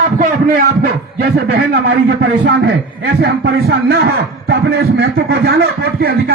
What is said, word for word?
आपको अपने आप को, जैसे बहन हमारी जो परेशान है, ऐसे हम परेशान न हो, तो अपने इस महत्व को जानो। कोर्ट के अधिकार